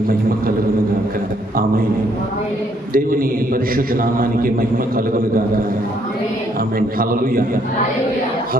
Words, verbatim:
మహిమ కలుగును గాక. ఆమేన్. దేవుని పరిశుద్ధ నామానికి మహిమ కలుగును గాక. ఆమేన్. హల్లెలూయా.